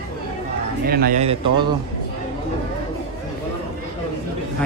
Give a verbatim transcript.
Miren, allá hay de todo.